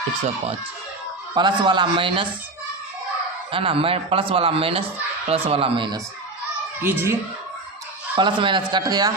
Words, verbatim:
एक सौ पाँच प्लस वाला माइनस है ना, प्लस वाला माइनस प्लस वाला माइनस कीजिए, प्लस माइनस कट गया